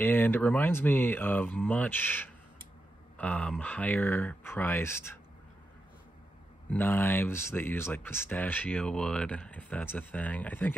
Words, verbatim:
And it reminds me of much um, higher priced knives that use like pistachio wood, if that's a thing. I think